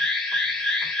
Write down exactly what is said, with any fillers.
(no speech)